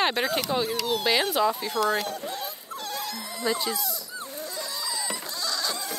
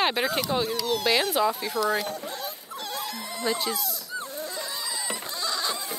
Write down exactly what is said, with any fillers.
I better take all your little bands off before I let you